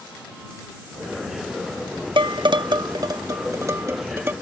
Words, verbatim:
(no speech)